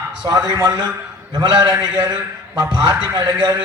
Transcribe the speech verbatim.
సోదరిమణులు విమలారాణి గారు, మా భారతి మేడం గారు,